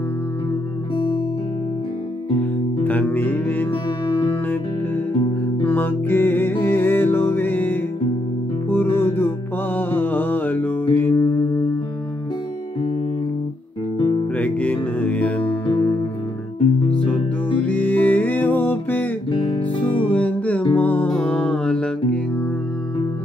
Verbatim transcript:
තනි වෙන්නට මගේ ලොවේ පුරුදු පාළුවෙන් රැගෙන යන්න සුදුරියේ ඔබේ සුවඳ මාලකින්